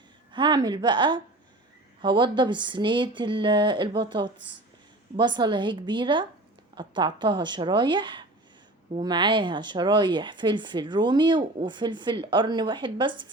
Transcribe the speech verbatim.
هعمل بقى هوضب الصينية البطاطس. بصلة اهي كبيرة قطعتها شرايح، ومعاها شرايح فلفل رومي وفلفل قرن واحد بس